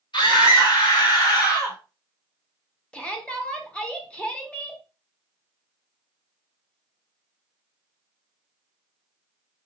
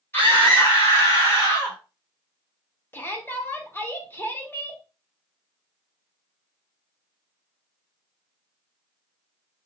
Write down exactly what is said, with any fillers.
Ah! ten dollars? Are you kidding me?